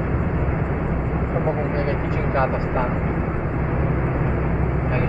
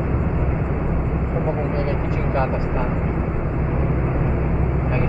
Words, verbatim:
Como con un edificio en cada stand. Ahí